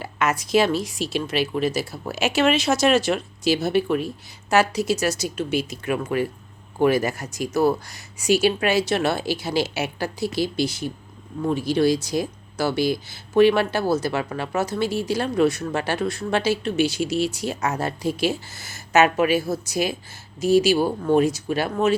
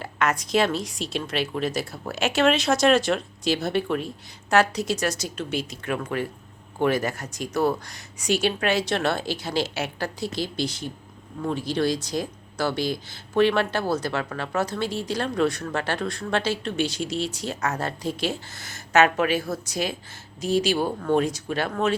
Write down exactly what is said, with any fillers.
আজকে আমি chicken fry করে দেখাবো। একেবারে সচরাচর যেভাবে করি তার থেকে জাস্ট একটু ব্যতিক্রম করে করে দেখাচ্ছি। তো চিকেন ফ্রাইয়ের জন্য এখানে একটার থেকে বেশি মুরগি রয়েছে, তবে পরিমাণটা বলতে পারবো না। প্রথমে দিয়ে দিলাম রসুন বাটা, রসুন বাটা একটু বেশি দিয়েছি আদার থেকে। তারপরে হচ্ছে দিয়ে দিব মরিচ গুঁড়া, মরিচ